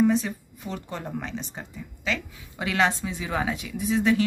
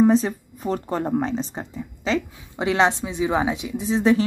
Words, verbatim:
में से fourth column minus करते हैं, राइट, और ये लास्ट में जीरो आना चाहिए। This is the